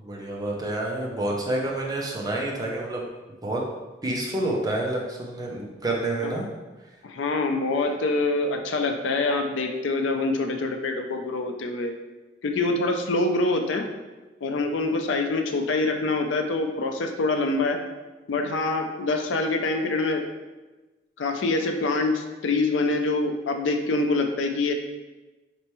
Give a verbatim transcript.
बढ़िया बात है यार। बॉन्साई का मैंने सुना ही था कि मतलब बहुत पीसफुल होता है लग सुनने करने में ना। हाँ, बहुत अच्छा लगता है आप देखते हो जब उन छोटे छोटे पेड़ों को ग्रो होते हुए, क्योंकि वो थोड़ा स्लो ग्रो होते हैं और हमको उनको साइज में छोटा ही रखना होता है, तो प्रोसेस थोड़ा लंबा है। बट हाँ, दस साल के टाइम पीरियड में काफी ऐसे प्लांट्स ट्रीज बने जो अब देख के उनको लगता है कि ये